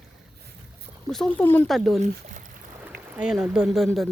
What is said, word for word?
Gusto kong pumunta doon. Ayun o, doon, doon, doon.